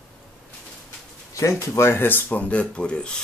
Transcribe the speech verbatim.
Quem é que vai responder por isso?